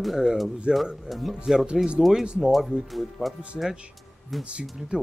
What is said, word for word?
É, zero três dois, nove oito oito quatro sete, dois cinco três oito.